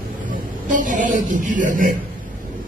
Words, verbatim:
Talk about it to kill your men.